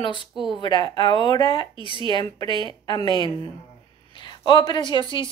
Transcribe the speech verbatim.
nos cubra ahora y siempre. Amén. Oh preciosísimo